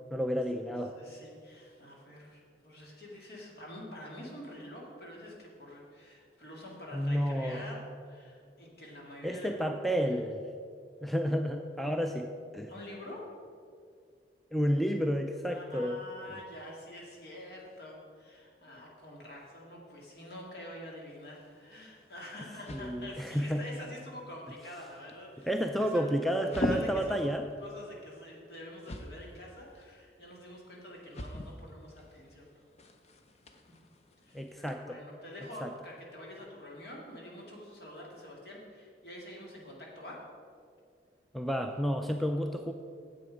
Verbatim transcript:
no lo hubiera adivinado. Este, sí. A ver, pues es que dices, para mí, para mí es un reloj, pero dices que por, lo usan para No, recrear y que la mayoría este de... papel. Ahora sí. ¿Un libro? Un libro, exacto. Ah, ya sí es cierto. Ah, con razón, no, pues sí, no creo yo adivinar. Sí. Sí, esa, esa sí estuvo complicada, la verdad. Esta estuvo Eso, complicada esta, cosas de esta que son, batalla. cosas de que se- debemos de aprender en casa, ya nos dimos cuenta de que no, no ponemos atención. Exacto, Bueno, te dejo exacto. a que te vayas a tu reunión. Me dio mucho gusto saludarte, Sebastián, y ahí seguimos en contacto, ¿va? Va, no, siempre un gusto. Ju-